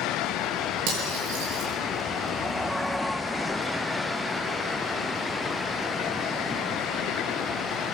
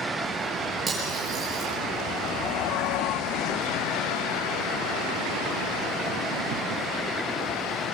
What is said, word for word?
(no speech)